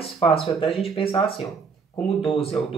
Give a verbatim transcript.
fácil até a gente pensar assim, ó, como doze é o